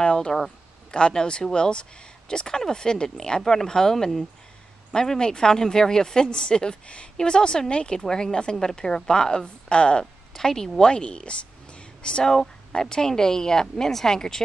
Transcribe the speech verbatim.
or God knows who wills, just kind of offended me. I brought him home, and my roommate found him very offensive. He was also naked, wearing nothing but a pair of, of uh, tidy whities. So I obtained a uh, men's handkerchief